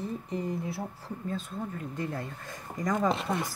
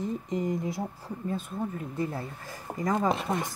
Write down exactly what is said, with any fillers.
Et les gens font bien souvent du, des lives. Et là, on va prendre